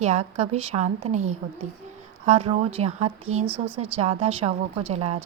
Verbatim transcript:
की आग कभी शांत नहीं होती। हर रोज़ यहाँ तीन सौ से ज़्यादा शवों को जलाया